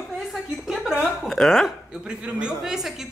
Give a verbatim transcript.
Esse aqui do que é branco. Hã? Eu prefiro mil vezes esse aqui